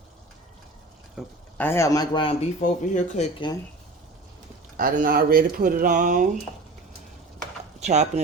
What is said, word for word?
I have my ground beef over here cooking. I done already put it on, chopping it